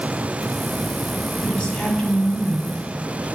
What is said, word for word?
It was Captain Moon.